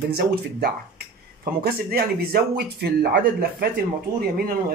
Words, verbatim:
بنزود في الدعك. فمكثف دي يعني بيزود في العدد لفات الموتور يمينا